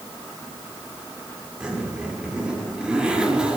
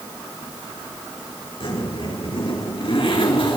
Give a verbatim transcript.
(no speech)